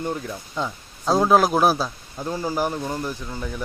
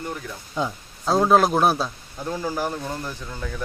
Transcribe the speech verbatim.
നൂറ് ഗ്രാം. ആ അതുകൊണ്ടുള്ള ഗുണം എന്താ? അതുകൊണ്ടുണ്ടാകുന്ന ഗുണം എന്താ വെച്ചിട്ടുണ്ടെങ്കിൽ